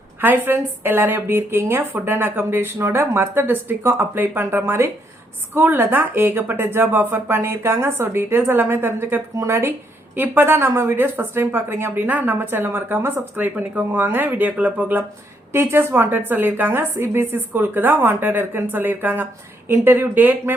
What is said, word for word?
Hi friends, எல்லாரும் எப்படி இருக்கீங்க? Food and Accommodation ஓட மத்த டிஸ்ட்ரிக்ட்க்கும் அப்ளை பண்ற மாதிரி ஸ்கூல்ல தான் ஏகப்பட்ட ஜாப் ஆஃபர் பண்ணிருக்காங்க. சோ டீடைல்ஸ் எல்லாமே தெரிஞ்சுக்கிறதுக்கு முன்னாடி இப்பதான் நம்ம வீடியோஸ் ஃபர்ஸ்ட் டைம் பார்க்கறீங்க அப்படினா நம்ம சேனலை மறக்காம Subscribe பண்ணிக்கோங்க. வாங்க வீடியோக்குள்ள போகலாம். டீச்சர்ஸ் வாண்டட் சொல்லிருக்காங்க. C B S E ஸ்கூலுக்கு தான் வாண்டட் இருக்குன்னு சொல்லிருக்காங்க. இன்டர்வியூ டேட் மே